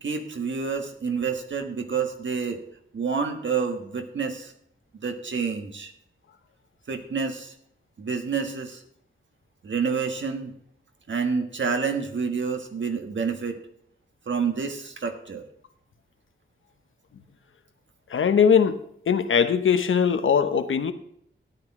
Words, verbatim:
keeps viewers invested because they want to witness the change. Fitness, businesses, renovation, and challenge videos be- benefit from this structure. And even in educational or opinion